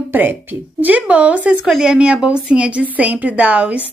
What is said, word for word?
Prep. De bolsa, escolhi a minha bolsinha de sempre da All